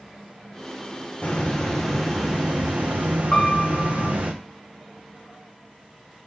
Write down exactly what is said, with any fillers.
(no speech)